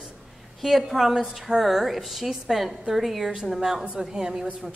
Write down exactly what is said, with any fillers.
He had promised her if she spent thirty years in the mountains with him, he was from